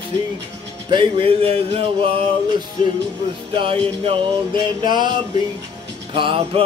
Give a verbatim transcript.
See, baby, there's no other superstar, you know that I'll be Papa.